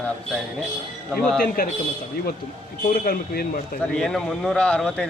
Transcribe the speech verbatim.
ಆಗ್ತಾ ಇದ್ದೀನಿ. ಇವತ್ತೇನು ಕಾರ್ಯಕ್ರಮ ಸರ್? ಇವತ್ತು ಪೌರ ಕಾರ್ಮಿಕರು ಏನು ಮಾಡ್ತಾ ಇದ್ದಾರೆ? ಸರ್ ಏನು ಮುನ್ನೂರ ಅರವತ್ತೈದು